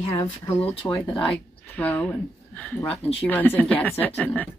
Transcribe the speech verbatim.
I have her little toy that I throw and run, and she runs and gets it. And